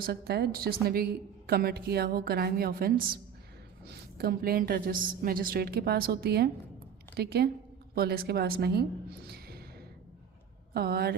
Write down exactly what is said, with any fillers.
सकता है जिसने भी कमिट किया हो क्राइम या ऑफेंस। कंप्लेंट मजिस्ट्रेट के पास होती है, ठीक है, पुलिस के पास नहीं। और